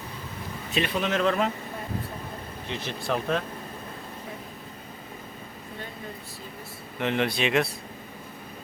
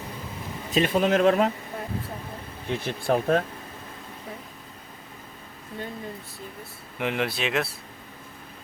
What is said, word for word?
Телефон номері бар ма? жеті жетпіс алты нөл нөл сегіз